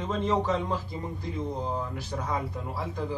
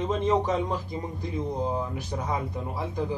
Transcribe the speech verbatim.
تقريبا یو کال مخکې موږ تللي وو نشترحال ته، نو هلته د